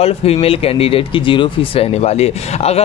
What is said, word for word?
All female candidate की zero fees रहने वाली है। अगर